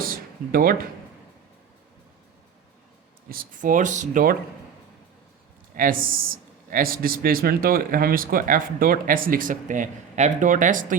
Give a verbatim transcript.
Dot force dot S S displacement, तो हम इसको एफ डॉट एस लिख सकते हैं। एफ डॉट एस तो